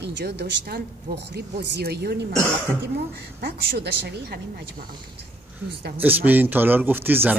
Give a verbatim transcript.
اینجا داشتن واخری بازیایانی مملکتی ما بخش شده شوی همین مجموعه بود. اسم این تالار گفتی زرنگ